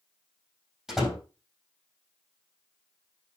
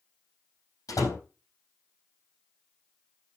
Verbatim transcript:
(no speech)